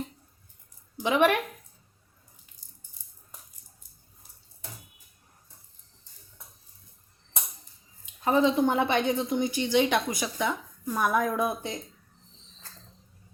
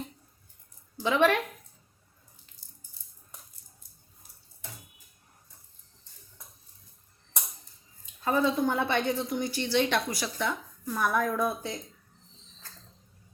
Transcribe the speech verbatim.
बरोबर आहे. हवं तर तुम्हाला पाहिजे तर तुम्ही चीजही टाकू शकता. मला एवढं ते